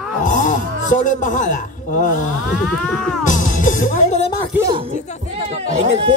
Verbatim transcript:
Solo embajada. Ah. ¡Acto de magia! En el